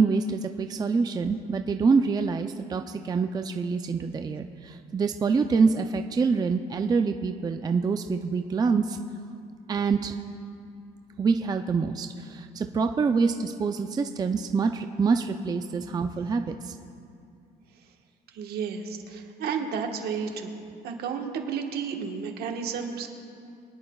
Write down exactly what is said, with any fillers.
waste as a quick solution, but they don't realize the toxic chemicals released into the air. So these pollutants affect children, elderly people, and those with weak lungs and weak health the most. So proper waste disposal systems must, must replace these harmful habits. Yes, and that's very true. Accountability mechanisms